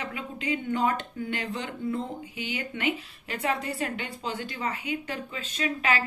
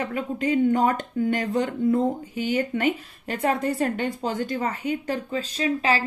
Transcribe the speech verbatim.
आपलं कुठे not, never, no हे येत नाही. याचा अर्थ हे सेंटेन्स पॉझिटिव्ह आहे. तर क्वेश्चन टॅग